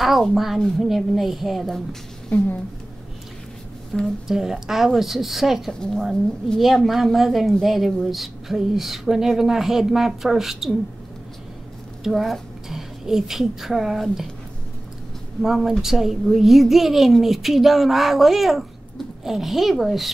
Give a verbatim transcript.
our man whenever they had them. Mm-hmm. But uh, I was the second one. Yeah, my mother and daddy was pleased. Whenever I had my first and Dwight, if he cried, Mom would say, well, you get him. If you don't, I will. And he was